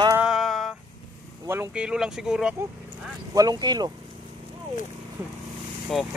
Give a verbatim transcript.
Ah, walong kilo lang siguro ako. Ha? Walong kilo. Oh. Oh.